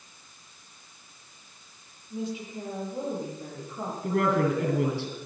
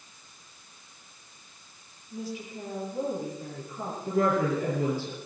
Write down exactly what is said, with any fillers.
Mister Carroll, what are you very cross? The Reverend Edwards.